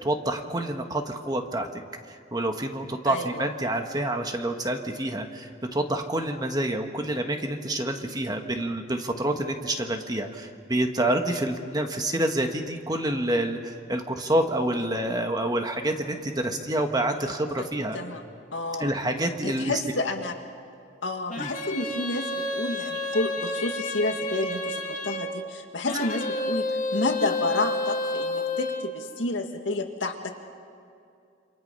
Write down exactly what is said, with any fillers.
توضّح كل نقاط القوة بتاعتِك، ولو في نقطة ضعف يبقى أيوه. أنتِ عارفاها علشان لو اتسألتِ فيها، بتوضّح كل المزايا وكل الأماكن اللي أنتِ اشتغلتِ فيها بال بالفترات اللي أنتِ اشتغلتيها، بتعرضي في الن في السيرة الذاتية دي كل ال ال الكورسات أو ال أو أو الحاجات اللي أنتِ درستيها وبقى عندِك خبرة فيها، خدتها، آه. الحاجات دي الاست بتحس أنا آه، باحس إن في ناس بتقول يعني بخل بخصوص السيرة الذاتية اللي أنت ذكرتها دي، باحس الناس بتقول مدى براعتك في إنك تكتب السيرة الذاتية بتاعتك